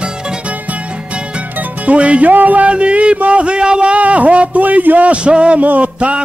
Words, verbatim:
Tú y yo venimos de abajo, tú y yo somos tan